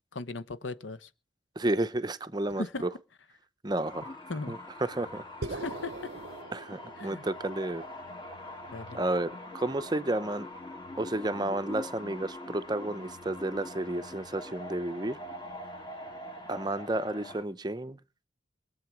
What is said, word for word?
Combina un poco de todas. Sí, es como la más pro. No. Me toca leer. Dale. A ver, ¿cómo se llaman o se llamaban las amigas protagonistas de la serie Sensación de Vivir? Amanda, Allison y Jane.